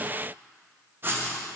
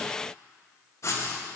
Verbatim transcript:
(no speech)